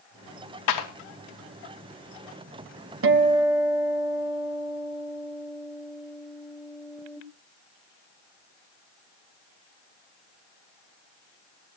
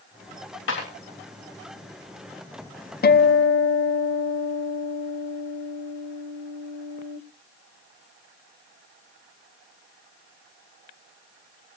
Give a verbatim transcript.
(no speech)